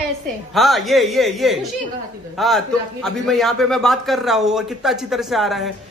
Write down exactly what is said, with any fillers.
ऐसे हाँ ये ये ये हाँ तो अभी मैं यहाँ पे मैं बात कर रहा हूँ और कितना अच्छी तरह से आ रहा है।